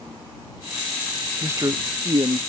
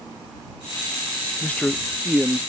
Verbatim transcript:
Mister Ian